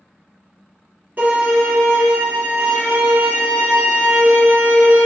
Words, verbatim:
(no speech)